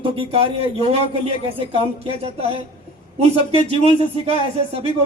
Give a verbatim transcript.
की कार्य युवाओं के लिए कैसे काम किया जाता है, उन सबके जीवन से सीखा। ऐसे सभी को